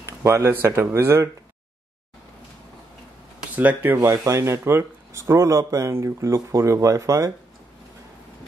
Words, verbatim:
Wireless setup wizard. Select your Wi-Fi network. Scroll up and you look for your Wi-Fi.